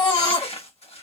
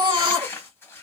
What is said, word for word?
(no speech)